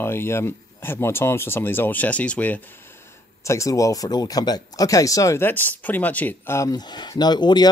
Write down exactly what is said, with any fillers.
I um, have my times for some of these old chassis where it takes a little while for it all to come back. Okay, so that's pretty much it. Um, no audio.